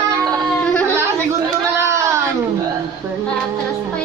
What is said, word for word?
Wala, segundo na lang. Atras pa